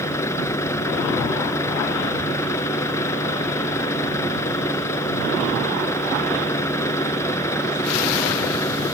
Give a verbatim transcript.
(no speech)